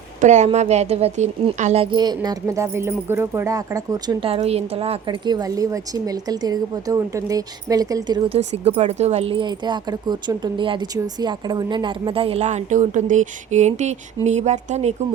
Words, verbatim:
ప్రేమ, వేదవతి అలాగే నర్మద వీళ్ళు ముగ్గురు కూడా అక్కడ కూర్చుంటారు. ఇంతలో అక్కడికి వల్లి వచ్చి మెలికలు తిరిగిపోతూ ఉంటుంది. మెలికలు తిరుగుతూ సిగ్గుపడుతూ వల్లి అయితే అక్కడ కూర్చుంటుంది. అది చూసి అక్కడ ఉన్న నర్మద ఇలా అంటూ ఉంటుంది, ఏంటి నీ భర్త నీకు